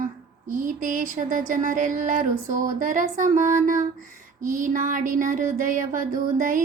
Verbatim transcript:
ಈ ದೇಶದ ಜನರೆಲ್ಲರೂ ಸೋದರ ಸಮಾನ, ಈ ನಾಡಿನ ಹೃದಯವದು ದೈ